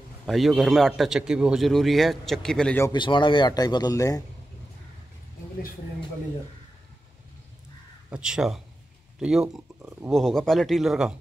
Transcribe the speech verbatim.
भाइयों घर में आटा चक्की भी बहुत ज़रूरी है। चक्की पे ले जाओ पिसवाना, वे आटा ही बदल दें। अच्छा, तो ये वो होगा पहले टीलर का।